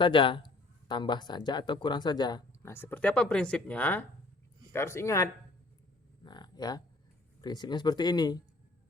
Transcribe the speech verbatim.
saja, tambah saja atau kurang saja. Nah, seperti apa prinsipnya? Kita harus ingat. Nah, ya. Prinsipnya seperti ini.